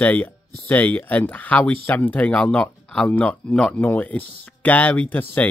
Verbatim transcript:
they see, and Harry seventeen, I'll not, I'll not, not know. It's scary to see.